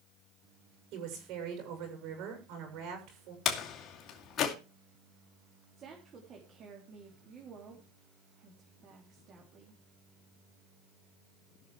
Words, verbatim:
He was ferried over the river on a raft for... Xanth will take care of me if you won't, answered Max stoutly.